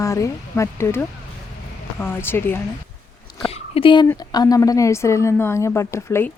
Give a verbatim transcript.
മാറി മറ്റൊരു ചെടിയാണ്. ഇത് ഞാൻ നമ്മുടെ നഴ്സറിയിൽ നിന്ന് വാങ്ങിയ ബട്ടർഫ്ലൈ